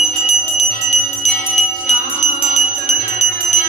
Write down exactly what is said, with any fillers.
(no speech)